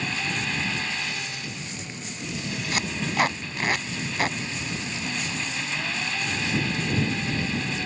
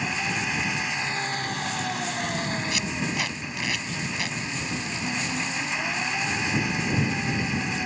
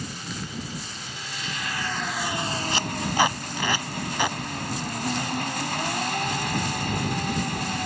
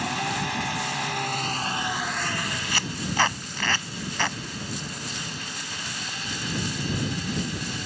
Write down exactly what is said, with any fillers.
(no speech)